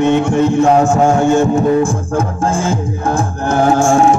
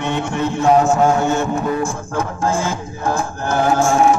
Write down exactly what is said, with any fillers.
कैलासाय